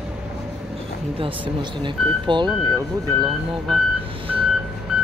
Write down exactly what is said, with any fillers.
Da se možda neko i polomi, jel bude lomova.